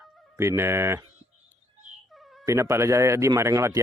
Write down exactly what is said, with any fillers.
പിന്നെ പിന്നെ പലജാതി മരങ്ങൾ